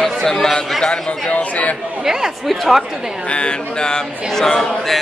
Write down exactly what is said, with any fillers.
Some uh, the Dynamo girls here. Yes, we've talked to them. And um, so they're